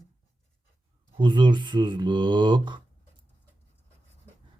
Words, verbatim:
huzursuzluk,